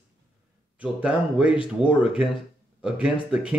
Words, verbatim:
So damn waged war against against the king.